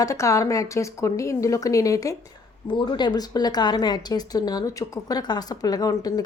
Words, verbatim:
తర్వాత కారం యాడ్ చేసుకోండి. ఇందులోకి నేనైతే మూడు టేబుల్ స్పూన్ల కారం యాడ్ చేస్తున్నాను. చుక్క కూర కాస్త పుల్లగా ఉంటుంది